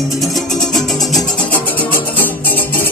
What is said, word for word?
(no speech)